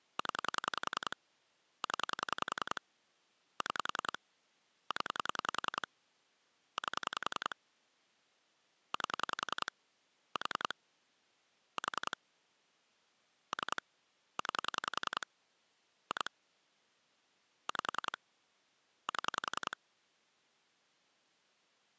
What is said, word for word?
(no speech)